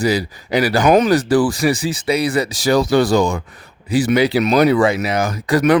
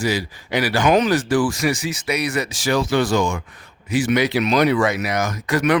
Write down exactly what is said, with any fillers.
And, and the homeless dude, since he stays at the shelters or he's making money right now, because remember,